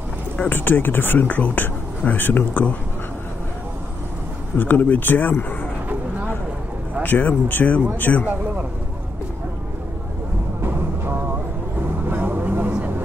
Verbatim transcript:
I had to take a different route. I shouldn't go. There's gonna be jam. Jam, jam, jam.